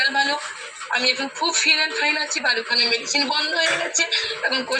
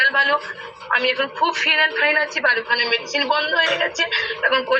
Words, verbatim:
ভালো, আমি এখন খুব ফিল অ্যান্ড ফাইন আছি। বাড়ি ওখানে মেডিসিন বন্ধ হয়ে গেছে, এখন